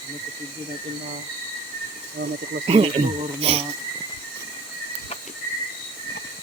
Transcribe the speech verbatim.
Ano posible natin na uh, matuklasan ito or ma